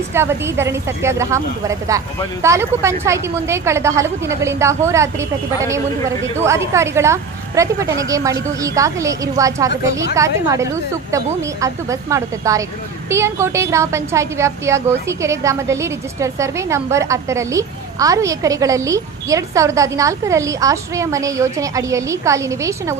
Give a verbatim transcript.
ಕನಿಷ್ಠಾವಧಿ ಧರಣಿ ಸತ್ಯಾಗ್ರಹ ಮುಂದುವರೆದಿದೆ. ತಾಲೂಕು ಪಂಚಾಯಿತಿ ಮುಂದೆ ಕಳೆದ ಹಲವು ದಿನಗಳಿಂದ ಹೋರಾತ್ರಿ ಪ್ರತಿಭಟನೆ ಮುಂದುವರೆದಿದ್ದು, ಅಧಿಕಾರಿಗಳ ಪ್ರತಿಭಟನೆಗೆ ಮಣಿದು ಈಗಾಗಲೇ ಇರುವ ಜಾಗದಲ್ಲಿ ಖಾತೆ ಮಾಡಲು ಸೂಕ್ತ ಭೂಮಿ ಹದ್ದುಬಸ್ತ್ ಮಾಡುತ್ತಿದ್ದಾರೆ. ಟಿಎನ್ ಕೋಟೆ ಗ್ರಾಮ ಪಂಚಾಯಿತಿ ವ್ಯಾಪ್ತಿಯ ಗೋಸಿಕೆರೆ ಗ್ರಾಮದಲ್ಲಿ ರಿಜಿಸ್ಟರ್ ಸರ್ವೆ ನಂಬರ್ ಹತ್ತರಲ್ಲಿ ಆರು ಎಕರೆಗಳಲ್ಲಿ ಎರಡ್ ಸಾವಿರದ ಹದಿನಾಲ್ಕರಲ್ಲಿ ಆಶ್ರಯ ಮನೆ ಯೋಜನೆ ಅಡಿಯಲ್ಲಿ ಖಾಲಿ ನಿವೇಶನ